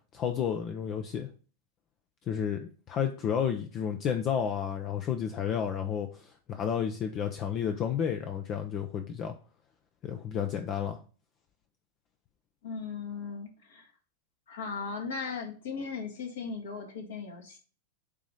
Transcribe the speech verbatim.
操作的那种游戏，就是它主要以这种建造啊，然后收集材料，然后拿到一些比较强力的装备，然后这样就会比较也会比较简单了。嗯，好，那今天很谢谢你给我推荐游戏。